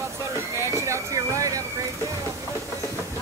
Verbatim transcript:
Sutter, exit out to your right. Have a great day.